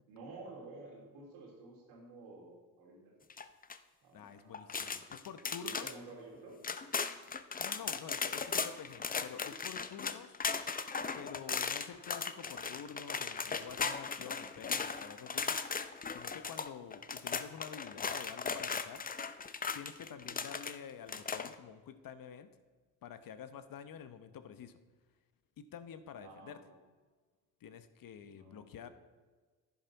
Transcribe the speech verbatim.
No, lo voy a, justo lo estoy buscando ahorita. Ah, es buenísimo. ¿Es por turnos? No, no, no, no es, es, pero es por turnos, pero no es el clásico por turnos, o acción, pero no sé cuando utilizas una habilidad o algo para empezar, tienes que también darle al botón como un Quick Time Event para que hagas más daño en el momento preciso. Y también para defenderte. Tienes que bloquear